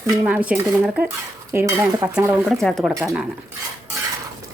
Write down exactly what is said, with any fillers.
ഇനിയും ആവശ്യമെങ്കിൽ നിങ്ങൾക്ക് എരിവുള്ള രണ്ട് പച്ചമുളകും കൂടെ ചേർത്ത് കൊടുക്കാവുന്നതാണ്.